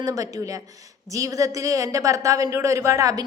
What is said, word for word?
ഒന്നും പറ്റൂല. ജീവിതത്തിൽ എൻ്റെ ഭർത്താവ് എൻ്റെ കൂടെ ഒരുപാട് അഭിനയിച്ചു